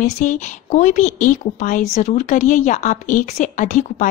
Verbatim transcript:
में से कोई भी एक उपाय ज़रूर करिए या आप एक से अधिक उपाय